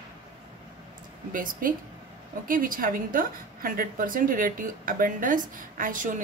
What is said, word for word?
base peak, okay, which having the one hundred percent relative abundance as shown in